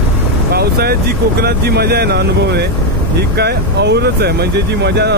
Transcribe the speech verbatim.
पावसाळ्यात जी कोकणात जी मजा आहे ना, अनुभव आहे ही काय औरच आहे. म्हणजे जी मजा